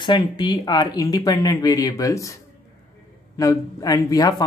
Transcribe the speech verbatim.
and t are independent variables. Now, and we have